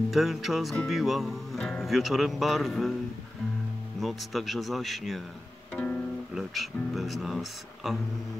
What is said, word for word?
Tęcza zgubiła wieczorem barwy, noc także zaśnie, lecz bez nas ani